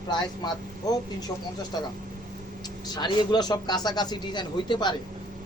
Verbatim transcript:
Price মাত্র তিনশো পঞ্চাশ টাকা। শাড়ি এগুলো সব কাছাকাছি ডিজাইন হইতে পারে,